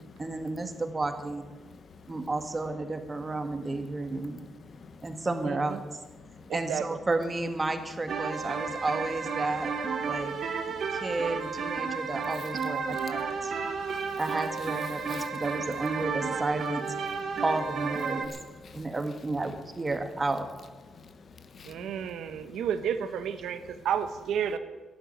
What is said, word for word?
and in the midst of walking, I'm also in a different realm and daydreaming and somewhere mm-hmm. else. And exactly. so for me, my trick was I was always that like kid, teenager that always wore headphones. I had to wear headphones because that was the only way to silence all the noise and everything I would hear out. Mm, you were different from me, Dream, because I was scared of